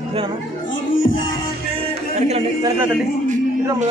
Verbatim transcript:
వెనకాలండి వెనకాలండి